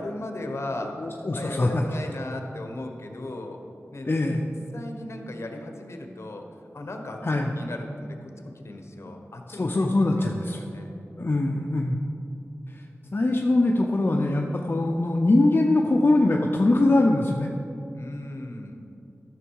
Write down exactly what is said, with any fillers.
るまでは、あ、やってみたいなって思うけど、ね、ええ。実際になんかやり始めると、あ、なんかあっちが気にはい。なるってんで、こっちも綺麗にしよう、あっちもそうそう、そうなっちゃうんですよ。うんうん。最初のね、ところはね、やっぱこの人間の心にもやっぱトルクがあるんですよね。うーん。